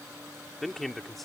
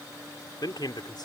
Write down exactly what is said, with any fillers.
Then came the